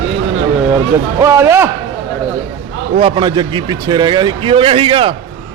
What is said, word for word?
ਯਾਰ ਉਹ ਆ ਜਾ। ਉਹ ਆਪਣਾ ਜੱਗੀ ਪਿੱਛੇ ਰਹਿ ਗਿਆ ਸੀ। ਕੀ ਹੋ ਗਿਆ ਸੀਗਾ?